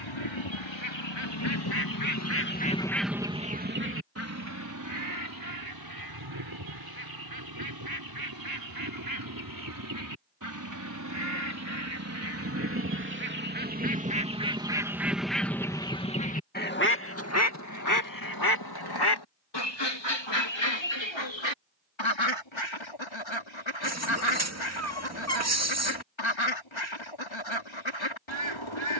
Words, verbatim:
(no speech)